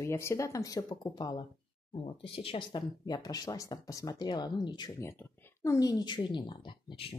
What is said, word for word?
Я всегда там все покупала. Вот. И сейчас там я прошлась, там посмотрела, ну ничего нету. Ну мне ничего и не надо. Начнем.